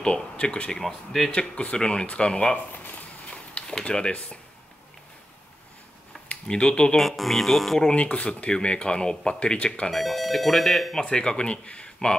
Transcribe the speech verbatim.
とチェックしていきます。でチェックするのに使うのがこちらです。ミドトロ、ミドトロニクスっていうメーカーのバッテリーチェッカーになります。でこれで、まあ、正確に、ま